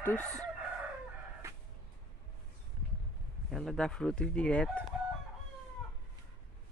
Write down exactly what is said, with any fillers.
Ela dá frutos direto.